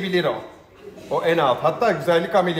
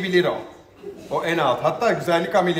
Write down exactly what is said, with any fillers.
bilirim o. O en alt. Hatta güzellik ameliyatı.